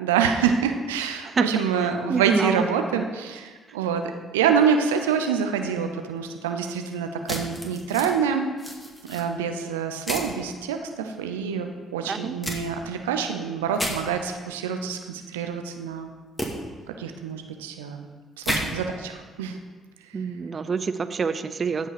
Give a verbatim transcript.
Да. В общем, э, в Не IT знала. работаем. Вот. И она мне, кстати, очень заходила, потому что там действительно такая ней нейтральная, э, без, э, слов, без текстов и Мгм. очень не отвлекающая, наоборот, помогает сфокусироваться, сконцентрироваться на каких-то, может быть, э, сложных задачах. М, ну, звучит вообще очень серьезно.